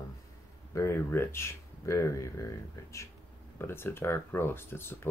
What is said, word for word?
Very rich, very, very rich. But it's a dark roast. It's supposed